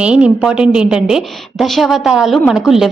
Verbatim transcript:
main important ఏంటంటే దశావతారాలు మనకు